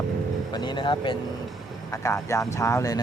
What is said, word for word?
วันนี้นะครับเป็นอากาศยามเช้าเลยนะ